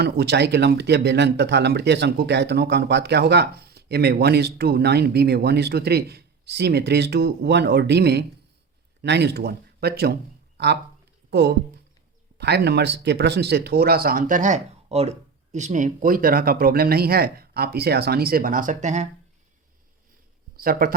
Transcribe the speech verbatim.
ऊंचाई के लंबवृत्तीय बेलन तथा लंबवृत्तीय शंकु के आयतनों का अनुपात क्या होगा? ए में one is to nine, B में वन इज टू थ्री, सी में थ्री इज टू वन और डी में नाइन इज टू वन। बच्चों आपको फाइव नंबर्स के प्रश्न से थोड़ा सा अंतर है और इसमें कोई तरह का प्रॉब्लम नहीं है, आप इसे आसानी से बना सकते हैं। सर्वप्रथम